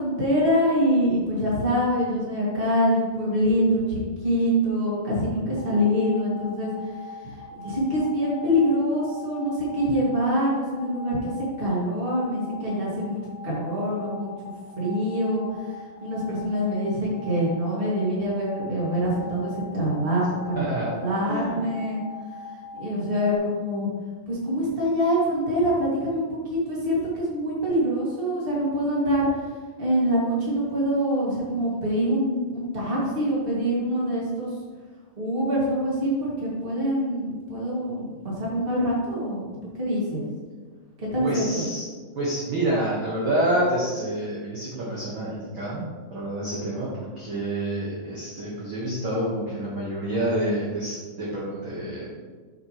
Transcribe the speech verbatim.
soltera y, y pues ya sabes, yo soy acá de un pueblito chiquito, casi nunca he salido, entonces dicen que es bien peligroso, no sé qué llevar, no soy de un lugar que hace calor, me dicen que allá hace mucho calor, luego mucho frío, unas personas me dicen que no me debí de haber, de haber aceptado ese trabajo para mudarme, y o sea, como, pues ¿cómo está allá en frontera? Platícame un poquito, es cierto que es muy peligroso, o sea, no puedo andar en la noche, no puedo, o sea, como pedir un, un taxi o pedir uno de estos Ubers o algo así porque pueden, puedo pasar un mal rato. ¿Tú qué dices? ¿Qué tan cierto es? Pues, pues mira, la verdad, este, viniste con la persona indicada para hablar de ese tema, porque este, pues yo he visitado como que la mayoría de, de, s- de, perdón, de